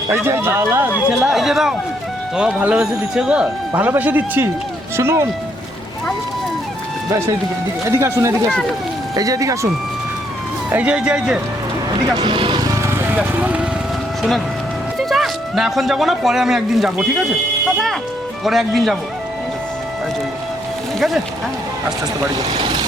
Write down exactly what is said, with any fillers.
এই যে লালা দিছে লা এই যে নাও তোমার ভালোবেসে দিচ্ছে গো ভালোবেসে দিচ্ছি শুনুন বেশ এইদিকে এদিকে আসুন এদিকে আসুন এই যে এদিকে আসুন এই যে এই যে এই যে এদিকে আসুন এদিকে আসুন শুনুন না এখন যাবো না পরে আমি একদিন যাবো ঠিক আছে পরে একদিন যাবো ঠিক আছে আস্তে আস্তে বাড়ি যাবো